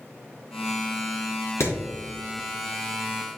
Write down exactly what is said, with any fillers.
(no speech)